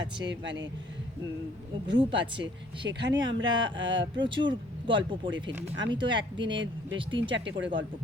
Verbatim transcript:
আছে, মানে গ্রুপ আছে, সেখানে আমরা প্রচুর গল্প পড়ে ফেলি। আমি তো একদিনে বেশ তিন চারটে করে গল্প